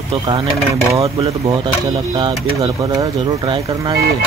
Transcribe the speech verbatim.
तो खाने में बहुत बोले तो बहुत अच्छा लगता है। आप भी घर पर ज़रूर ट्राई करना ये।